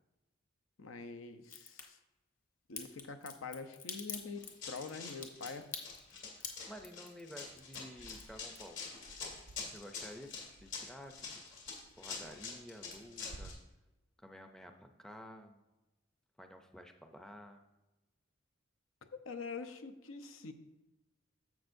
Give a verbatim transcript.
Mas ele ficar capado, acho que ele é meio troll, né? Meu pai. Mas e no universo de Dragon Ball? Você gostaria de tirar porradaria, luta, Kamehameha pra cá, Final Flash pra lá? Cara, eu acho que sim.